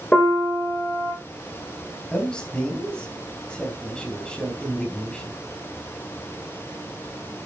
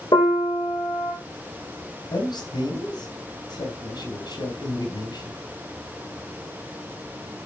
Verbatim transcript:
Those things, said Horatio with show indignation.